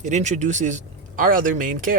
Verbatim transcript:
it introduces our other main character.